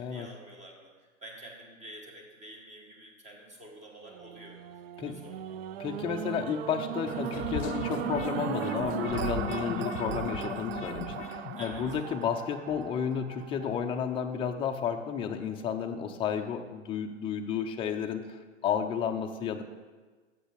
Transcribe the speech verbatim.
Niye Evet. almıyorlar mı? Ben kendimce yetenekli değil miyim gibi kendini sorgulamalar oluyor. Pek peki, mesela ilk başta hani Türkiye'de bu çok problem olmadığını ama burada biraz bununla ilgili problem yaşadığını söylemiştin. Hani Evet. buradaki basketbol oyunu Türkiye'de oynanandan biraz daha farklı mı ya da insanların o saygı duy duyduğu şeylerin algılanması ya da